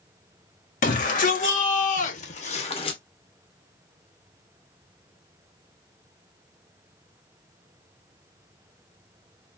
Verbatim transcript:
Come on!